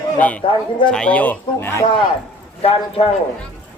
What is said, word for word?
นี่ชัยโยนะครับการช่าง